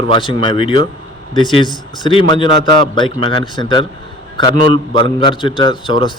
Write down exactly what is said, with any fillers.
for watching my video. This is Sri Manjunatha Bike Mechanic Center, Karnool, Bangarchetta, Chaurasta.